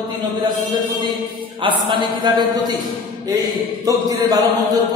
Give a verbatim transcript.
প্রতি, নবী রাসূলদের প্রতি, আসমানি কিতাবের প্রতি, এই তাকদীরের ভালো মন্দের